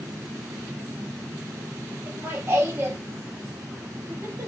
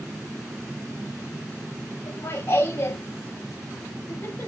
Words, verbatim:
It's my Aiden.